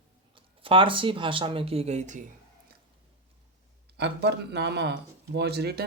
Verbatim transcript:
फारसी भाषा में की गई थी। Akbarnama was written